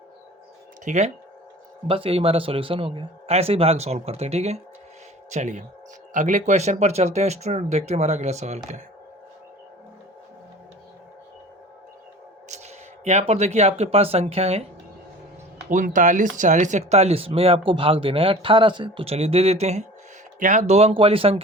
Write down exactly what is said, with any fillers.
ठीक है, बस यही हमारा सॉल्यूशन हो गया। ऐसे ही भाग सॉल्व करते हैं। ठीक है, चलिए अगले क्वेश्चन पर चलते हैं स्टूडेंट, देखते हैं हमारा अगला सवाल क्या है। यहाँ पर देखिए आपके पास संख्या है उनतालीस, चालीस, इकतालीस में आपको भाग देना है अट्ठारह से, तो चलिए दे देते हैं। यहाँ दो अंक वाली संख्या